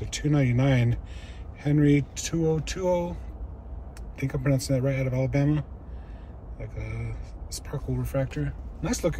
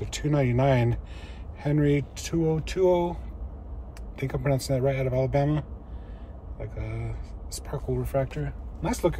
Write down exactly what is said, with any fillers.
two ninety-nine. Henry two oh two oh. I think I'm pronouncing that right, out of Alabama. Like a sparkle refractor. Nice looking.